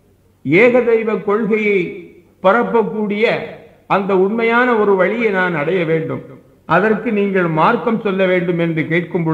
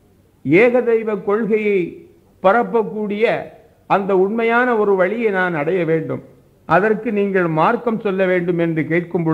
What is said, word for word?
ஏகதெய்வ கொள்கையை பரப்பக்கூடிய அந்த உண்மையான ஒரு வழியை நான் அடைய வேண்டும், அதற்கு நீங்கள் மார்க்கம் சொல்ல வேண்டும் என்று கேட்கும்